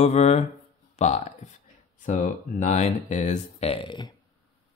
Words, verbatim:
over five. So nine is A.